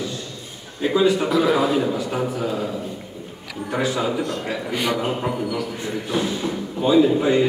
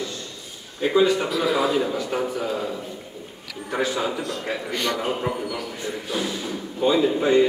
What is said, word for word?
E quella è stata una pagina abbastanza interessante perché riguardava proprio il nostro territorio. Poi nel paese